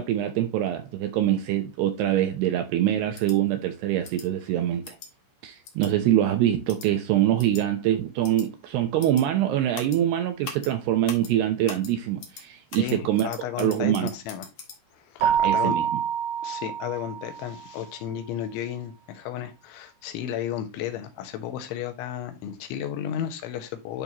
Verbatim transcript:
primera temporada. Entonces comencé otra vez de la primera, segunda, tercera y así sucesivamente. No sé si lo has visto, que son los gigantes, son, son como humanos. Hay un humano que se transforma en un gigante grandísimo y sí, se come a, a los humanos. Se llama. Ese mismo. Sí, Attack on Titan o Shingeki no Kyojin en japonés. Sí, la vi completa. Hace poco salió acá en Chile, por lo menos, salió hace poco.